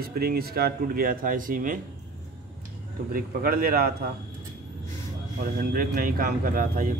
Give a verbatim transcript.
Spring इसका टूट गया था इसी में, तो ब्रेक पकड़ ले रहा था और हैंड ब्रेक नहीं काम कर रहा था। ये